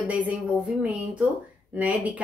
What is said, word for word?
desenvolvimento, né, de